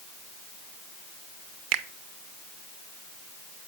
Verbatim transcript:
(no speech)